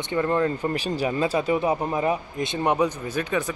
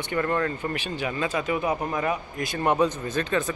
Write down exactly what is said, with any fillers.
उसके बारे में और इन्फॉर्मेशन जानना चाहते हो तो आप हमारा एशियन मार्बल्स विजिट कर सकते हो।